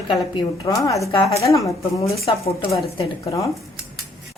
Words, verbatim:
கலப்பி விட்டுறோம். அதுக்காக தான் நம்ம இப்போ முழுசாக போட்டு வறுத்து எடுக்கிறோம்.